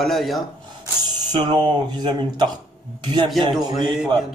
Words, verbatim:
À l'œil, hein. Selon qu'ils aiment une tarte bien bien, bien dorée. Cuite, bien